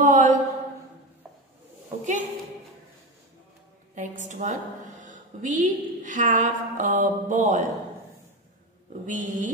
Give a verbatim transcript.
ball. Okay. Next one. We have a ball. We